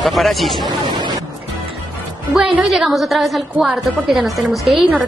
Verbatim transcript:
Paparazzis. Bueno, llegamos otra vez al cuarto porque ya nos tenemos que ir. No